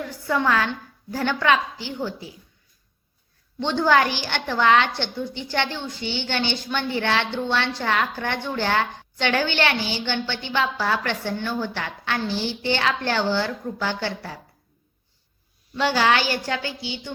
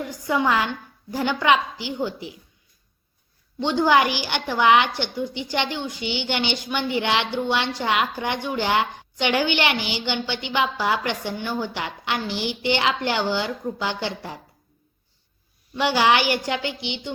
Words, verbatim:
समान धनप्राप्ती होते. बुधवारी अथवा चतुर्थीच्या दिवशी गणेश मंदिरात ध्रुवांच्या अकरा जोड्या चढविल्याने गणपती बाप्पा प्रसन्न होतात आणि ते आपल्यावर कृपा करतात. बघा, याच्यापैकी